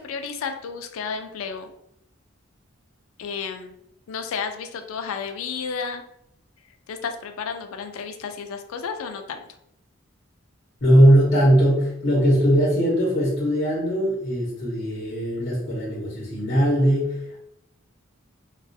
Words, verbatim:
priorizar tu búsqueda de empleo. Eh, no sé, ¿has visto tu hoja de vida? ¿Te estás preparando para entrevistas y esas cosas o no tanto? No, no tanto. Lo que estuve haciendo fue estudiando, eh, estudié en la Escuela de Negocios INALDE,